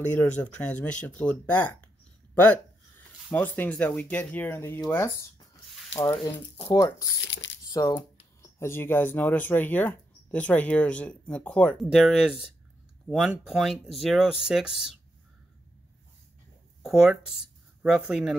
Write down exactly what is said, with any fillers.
liters of transmission fluid back. But most things that we get here in the U S are in quarts. So as you guys notice right here, this right here is in a quart. There is one point zero six quarts roughly in a